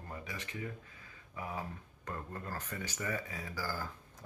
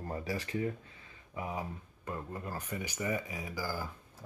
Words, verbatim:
on my desk here. Um, but we're gonna finish that, and uh,